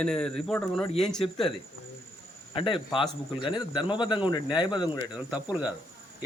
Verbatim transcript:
నేను రిపోర్టర్ ఉన్నప్పుడు ఏం చెప్తే అది అంటే పాస్బుక్లు కానీ ధర్మబద్ధంగా ఉండేది, న్యాయబద్ధంగా ఉండేది, తప్పులు కాదు.